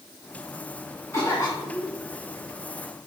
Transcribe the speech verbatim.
(no speech)